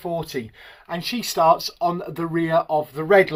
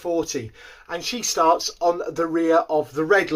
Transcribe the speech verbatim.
forty, and she starts on the rear of the red